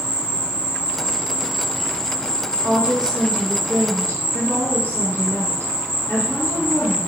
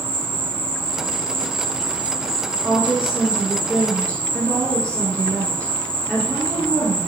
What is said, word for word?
August Sunday we went, and August Sunday left, and Monday morning